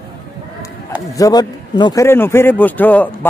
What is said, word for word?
जोबोद नुफेरै नुफेरै बुस्थु